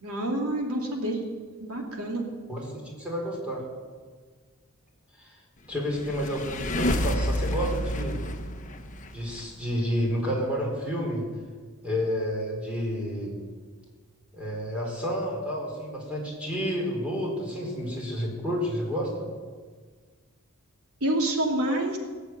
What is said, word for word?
Ai, bom saber. Bacana. Pode assistir que você vai gostar. Deixa eu ver se tem mais algum que eu vou passar. Você gosta de, de, de, de- no caso agora, um filme é, de é, ação, tal, assim, bastante tiro, luta, assim, não sei se você curte, se você gosta. Eu sou mais